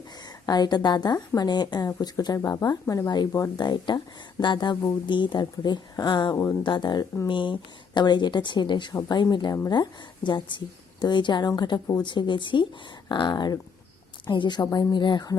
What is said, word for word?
আর এটা দাদা মানে পুচকুটার বাবা, মানে বাড়ির বড়দা, এটা দাদা বৌদি, তারপরে ও দাদার মেয়ে, তারপরে যেটা ছেলে, সবাই মিলে আমরা যাচ্ছি। তো এই যে আরংঘাটা পৌঁছে গেছি, আর এই যে সবাই মিলে এখন